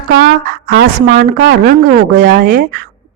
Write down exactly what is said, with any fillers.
का आसमान का रंग हो गया है